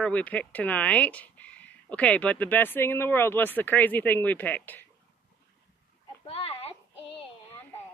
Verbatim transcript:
we picked tonight. Okay, but the best thing in the world, what's the crazy thing we picked?